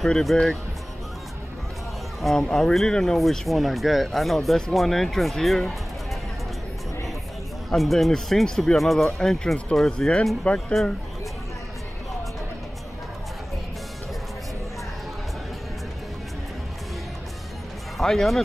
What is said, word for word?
Pretty big. Um, I really don't know which one I get. I know there's one entrance here, and then it seems to be another entrance towards the end back there. I honestly